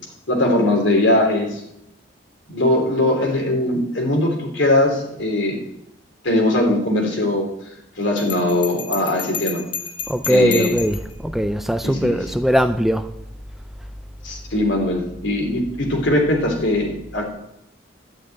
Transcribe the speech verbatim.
plataformas de viajes, lo, lo, en, en el mundo que tú quieras, eh, tenemos algún comercio relacionado a, a ese tema. Ok, eh, ok, ok, o sea, súper súper amplio. Sí, Manuel. ¿Y, y, y tú qué me cuentas? Que, a,